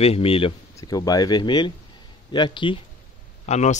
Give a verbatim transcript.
vermelho. Esse aqui é o Baia vermelho. E aqui a nossa